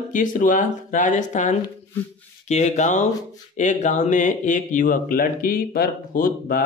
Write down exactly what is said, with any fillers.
की शुरुआत राजस्थान के गांव एक गांव में एक युवक लड़की पर बहुत